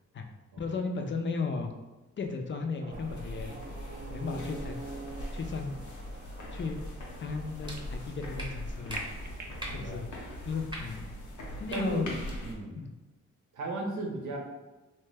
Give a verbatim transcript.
哎，或者说你本身没有电子专业，你根本连没办法去才去上去当那台积电的工程师嘛，是不是？就是嗯，因为嗯，台湾是比较